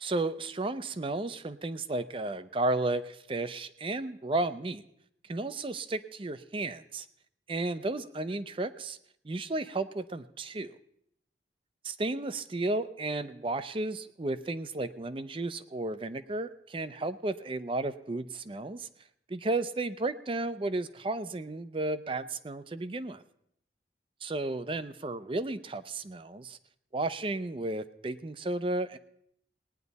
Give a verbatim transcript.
So, strong smells from things like uh, garlic, fish, and raw meat can also stick to your hands. And those onion tricks usually help with them too. Stainless steel and washes with things like lemon juice or vinegar can help with a lot of food smells because they break down what is causing the bad smell to begin with. So, then for really tough smells, washing with baking soda